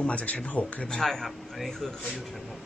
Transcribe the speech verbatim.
มาจากชั้นหกใช่ไหมใช่ครับอันนี้คือเขาอยู่ชั้นหก